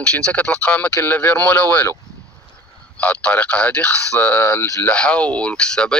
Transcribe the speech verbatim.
تمشي انت كتلقى ما كاين لا فيرمون لا والو. هاد الطريقه هذه خص الفلاحه والكسابه